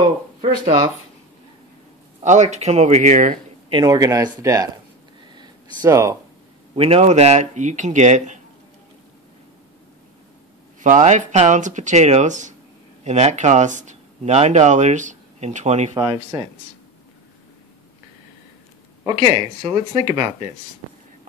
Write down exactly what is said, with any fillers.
So first off, I like to come over here and organize the data. So we know that you can get five pounds of potatoes and that cost nine dollars and twenty-five cents. Okay, so let's think about this.